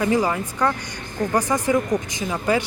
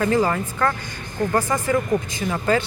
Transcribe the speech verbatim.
Міланська, ковбаса сирокопчена, перша.